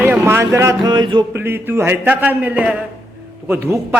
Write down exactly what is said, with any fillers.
मांजरा थंय झोपली तू हायता काय मेल्या तुका धूक